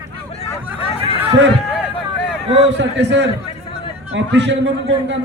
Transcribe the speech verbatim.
sir हो साठे sir official म्हणून कोण काम